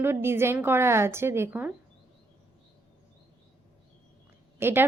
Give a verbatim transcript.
সুন্দর ডিজাইন করা আছে দেখুন। এটা